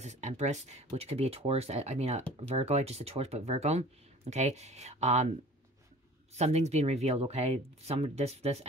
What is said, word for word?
This is Empress, which could be a Taurus. I mean, a Virgo, just a Taurus, but Virgo. Okay. Um, something's being revealed. Okay. Some, this, this